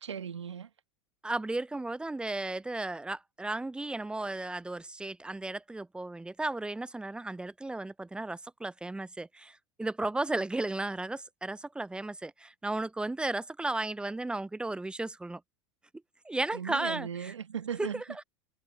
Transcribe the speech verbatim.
சரிங்க. அப்படி இருக்கும்போது அந்த இது ரா ராங்கி என்னமோ அது அது ஒரு ஸ்டேட். அந்த இடத்துக்கு போ வேண்டியது. அவரு என்ன சொன்னாருன்னா, அந்த இடத்துல வந்து பார்த்தீங்கன்னா, ரசகுல்லா ஃபேமஸு. இந்த ப்ரொபோசல கேளுங்களேன். ரகஸ் ரசகுல்லா ஃபேமஸு. நான் உனக்கு வந்து ரசகுல்லா வாங்கிட்டு வந்து நான் உன்கிட்ட ஒரு விஷயம் சொல்லணும். எனக்கா? என்னங்க அது?